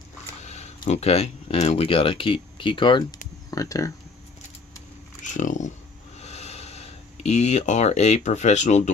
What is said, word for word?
Okay, and we got a key key card right there. So E R A Professional Door